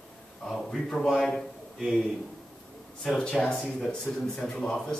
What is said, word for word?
Uh, we provide a set of chassis that sit in the central office.